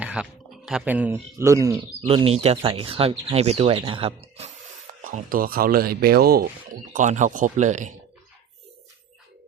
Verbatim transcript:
นะครับถ้าเป็นรุ่นรุ่นนี้จะใส่เข้าให้ไปด้วยนะครับของตัวเขาเลยเบลต์อุปกรณ์เขาครบเลย